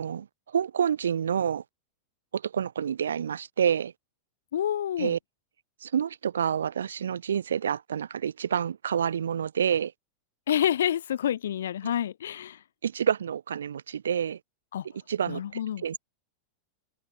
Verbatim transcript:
お香港人の男の子に出会いまして、おお。その人が私の人生で会った中で一番変わり者で、ええ、すごい気になる。いはい。一番のお金持ちで、あ、で、一番のなるほど。て天